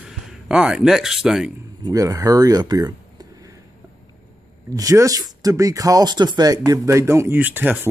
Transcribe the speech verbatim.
All right, next thing. We got to hurry up here. Just to be cost effective, they don't use Teflon.